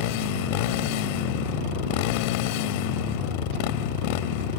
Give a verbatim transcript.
(no speech)